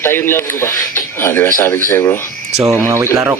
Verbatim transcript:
Tayong love, bro ba? Ah, di ba sabi ko sa'yo, bro? So, mga wait laro,